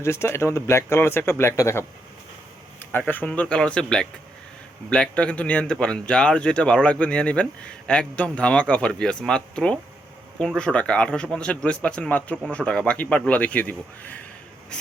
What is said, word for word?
ড্রেসটা এটার মধ্যে ব্ল্যাক কালার আছে, একটা ব্ল্যাকটা দেখাবো, আর একটা সুন্দর কালার আছে ব্ল্যাক। ব্ল্যাকটা কিন্তু নিয়ে নিতে পারেন, যার যেটা ভালো লাগবে নিয়ে নেবেন। একদম ধামাকা অফার ভিউয়ার্স, মাত্র পনেরোশো টাকা। আঠারোশো পঞ্চাশের ড্রেস পাচ্ছেন মাত্র পনেরোশো টাকা। বাকি পার্টগুলো দেখিয়ে দিব।